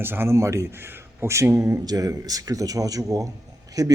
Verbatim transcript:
그래서 하는 말이 복싱 이제 스킬도 좋아지고 헤비